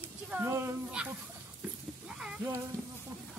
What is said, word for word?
Ja, ja, ja.